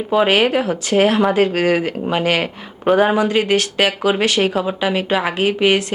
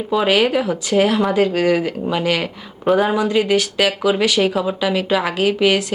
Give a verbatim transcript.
পরে হচ্ছে আমাদের মানে প্রধানমন্ত্রী দেশ ত্যাগ করবে সেই খবরটা আমি একটু আগেই পেয়েছি।